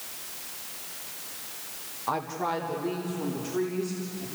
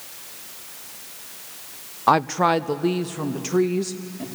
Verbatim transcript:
I've tried the leaves from the trees